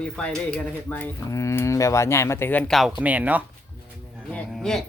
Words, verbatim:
มีไฟได้เฮือนเฮ็ดใหม่อืมแบบว่าใหญ่มาแต่เฮือนเก่าก็แม่นเนาะแยกแยก